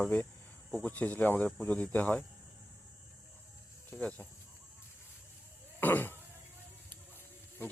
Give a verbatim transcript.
হবে পুকুর ছেঁচলে আমাদের পুজো দিতে হয়, ঠিক আছে।